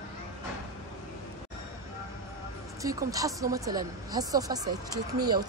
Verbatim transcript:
فيكم تحصلوا مثلا هالصوفا سيت ثلاثمية